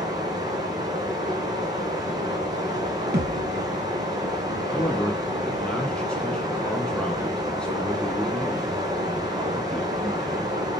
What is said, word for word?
However, it lashed its arms round it as far as the original power feet unpaid.